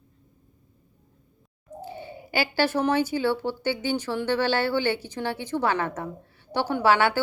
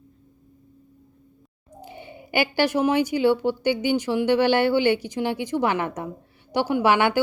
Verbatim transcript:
একটা সময় ছিল প্রত্যেক দিন সন্ধেবেলায় হলে কিছু না কিছু বানাতাম। তখন বানাতেও